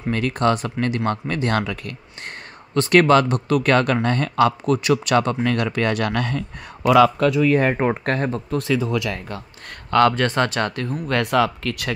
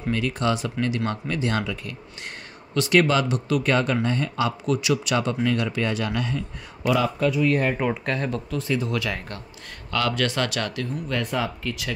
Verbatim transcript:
मेरी खास अपने दिमाग में ध्यान रखें। उसके बाद भक्तों क्या करना है, आपको चुपचाप अपने घर पे आ जाना है और आपका जो ये है टोटका है भक्तों सिद्ध हो जाएगा। आप जैसा चाहते हो वैसा आपकी इच्छा